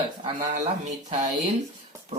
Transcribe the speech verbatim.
आणाला methyl